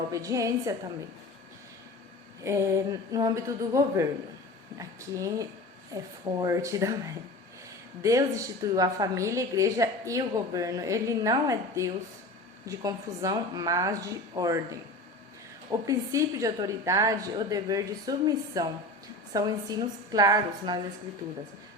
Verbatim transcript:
obediência também. É, no âmbito do governo, aqui é forte também. Deus instituiu a família, a igreja e o governo. Ele não é Deus de confusão, mas de ordem. O princípio de autoridade, o dever de submissão, são ensinos claros nas Escrituras.